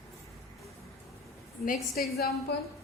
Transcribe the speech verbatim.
Next example.